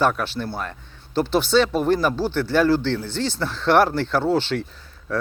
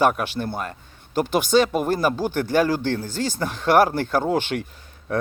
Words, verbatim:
також немає. Тобто все повинно бути для людини. Звісно, гарний, хороший